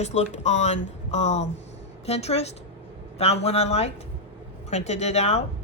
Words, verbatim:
Just looked on um, Pinterest, found one I liked, printed it out,